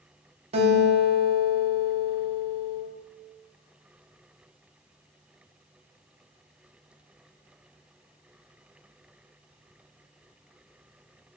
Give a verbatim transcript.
(no speech)